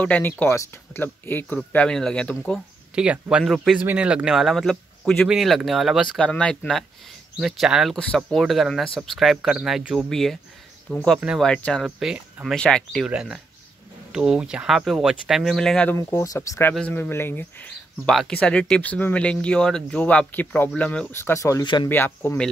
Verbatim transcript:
Without any cost, मतलब एक रुपया भी नहीं लगे तुमको, ठीक है, वन रुपीज़ भी नहीं लगने वाला, मतलब कुछ भी नहीं लगने वाला, बस करना इतना है, तुम्हें चैनल को सपोर्ट करना है, सब्सक्राइब करना है, जो भी है तुमको अपने वाइट चैनल पे हमेशा एक्टिव रहना है। तो यहाँ पे वॉच टाइम भी मिलेगा तुमको, सब्सक्राइबर्स भी मिलेंगे, बाकी सारी टिप्स भी मिलेंगी और जो आपकी प्रॉब्लम है उसका सॉल्यूशन भी आपको मिलेगा।